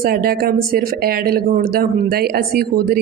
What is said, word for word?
ਸਾਡਾ ਕੰਮ ਸਿਰਫ ਐਡ ਲਗਾਉਣ ਦਾ ਹੁੰਦਾ ਹੈ, ਅਸੀਂ ਖੁਦ